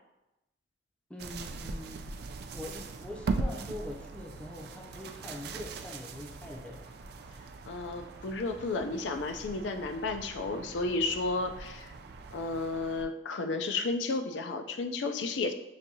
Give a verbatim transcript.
嗯，我我希望说我去的时候它不会太热，但也不会太冷。呃，不热不冷，你想嘛，悉尼在南半球，所以说，呃，可能是春秋比较好。春秋其实也